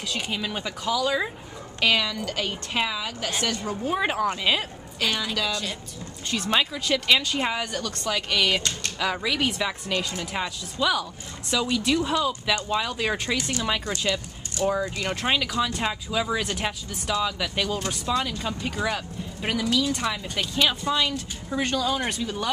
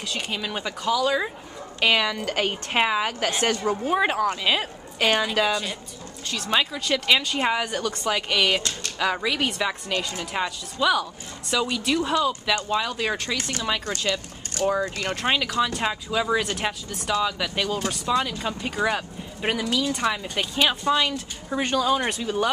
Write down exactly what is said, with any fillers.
She came in with a collar and a tag that says reward on it, and, and um, she's microchipped, and she has, it looks like, a uh, rabies vaccination attached as well. So we do hope that while they are tracing the microchip, or, you know, trying to contact whoever is attached to this dog, that they will respond and come pick her up. But in the meantime, if they can't find her original owners, we would love